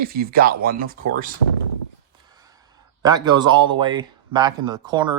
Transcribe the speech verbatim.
if you've got one, of course. That goes all the way back into the corner